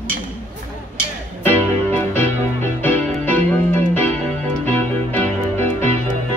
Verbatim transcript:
(no speech)